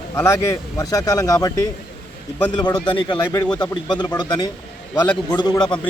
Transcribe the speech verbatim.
అలాగే వర్షాకాలం కాబట్టి ఇబ్బందులు పడొద్దని, ఇక్కడ లైబ్రరీకి పోతేప్పుడు ఇబ్బందులు పడొద్దని వాళ్ళకు గొడుగులు కూడా పంపిణీ